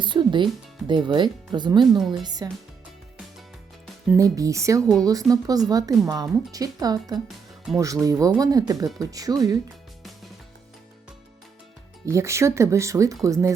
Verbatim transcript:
сюди, де ви розминулися. Не бійся голосно позвати маму чи тата. Можливо, вони тебе почують. Якщо тебе швидко знайдуть,